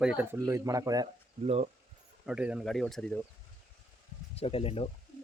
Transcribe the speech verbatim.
ಅಪೋಸಿಟಲ್ಲಿ full ಇದು ಮಾಡೋಕ್ಕವೆ full ನೋಡಿರಿ, ನನ್ನ ಗಾಡಿ ಓಡಿಸೋದಿದ್ದು ಶೋಕ್ ಐಲ್ಯಾಂಡು.